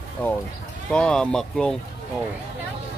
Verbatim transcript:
Ồ, có mực luôn. Ồ.